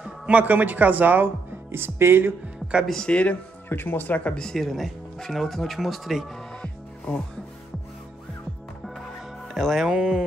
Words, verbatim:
Uma cama de casal, espelho, cabeceira. Deixa eu te mostrar a cabeceira, né? No final outra não te mostrei. Ó. Ela é um